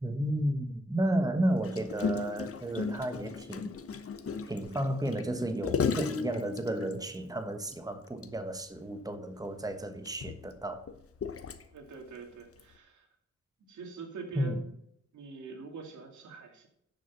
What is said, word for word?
嗯，那那我觉得就是它也挺挺方便的，就是有不一样的这个人群，他们喜欢不一样的食物，都能够在这里选得到。对对对对，其实这边嗯你如果喜欢吃海鲜。